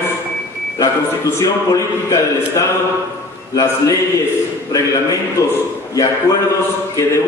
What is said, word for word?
La Constitución Política del Estado, las leyes, reglamentos y acuerdos que de